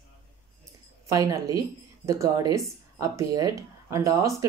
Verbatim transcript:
Finally, the goddess appeared and asked